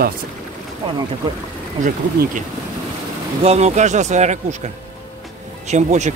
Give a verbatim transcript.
Вот он какой, уже крупненький. И главное, у каждого своя ракушка. Чем больше